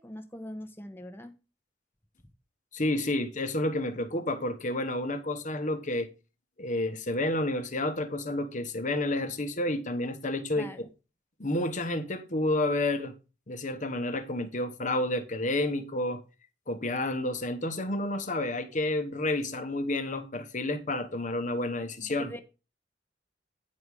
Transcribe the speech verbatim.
unas cosas no sean de verdad. Sí, sí, eso es lo que me preocupa, porque bueno, una cosa es lo que eh, se ve en la universidad, otra cosa es lo que se ve en el ejercicio y también está el hecho de que Claro, mucha gente pudo haber, de cierta manera, cometido fraude académico, copiándose, entonces uno no sabe, hay que revisar muy bien los perfiles para tomar una buena decisión.